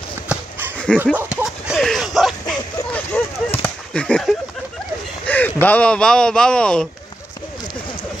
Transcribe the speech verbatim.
Vamos, vamos, vamos.